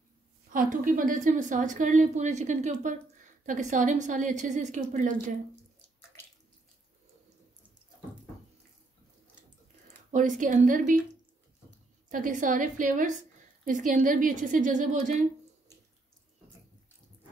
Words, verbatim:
हाथों की मदद से मसाज कर लें पूरे चिकन के ऊपर ताकि सारे मसाले अच्छे से इसके ऊपर लग जाएं और इसके अंदर भी, ताकि सारे फ्लेवर्स इसके अंदर भी अच्छे से जज़ब हो जाएं।